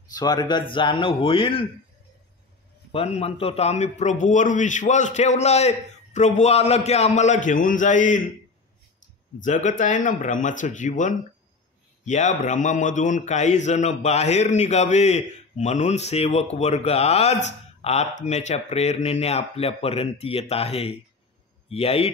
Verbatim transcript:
स्वर्गात जाणं होईल, पण म्हणतो तो आम्ही प्रभूवर विश्वास ठेवलाय, प्रभू आला की आम्हाला घेऊन जाईल. जगत आहे ना भ्रमाचं जीवन, या भ्रमामधून काही जण बाहेर निघावे म्हणून सेवक वर्ग आज आत्म्याच्या प्रेरणेने आपल्यापर्यंत येत आहे. याही